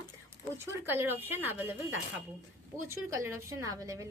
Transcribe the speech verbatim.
প্রচুর colour option available দেখাবো, প্রচুর কালার অপশন অ্যাভেলেবেল